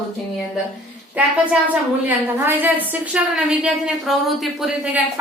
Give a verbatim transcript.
પ્રવૃત્તિની અંદર. ત્યાર પછી આવશે મૂલ્યાંકન. હવે જે શિક્ષક અને વિદ્યાર્થીની પ્રવૃત્તિ પૂરી થઈ જાય